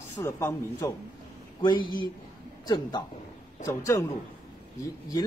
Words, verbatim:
四方民众皈依正道，走正路，以引